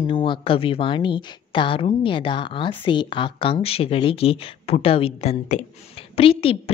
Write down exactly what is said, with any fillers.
ಎನ್ನುವ ಕವಿವಾಣಿ ತಾರುಣ್ಯದ ಆಸೆ ಆಕಾಂಕ್ಷೆಗಳಿಗೆ ಪುಟವಿದ್ದಂತೆ. ಪ್ರೀತಿ